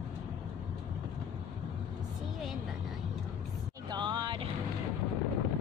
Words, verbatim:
See you in Banana Hills. Oh my god.